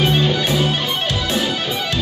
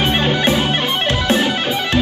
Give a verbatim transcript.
(no speech)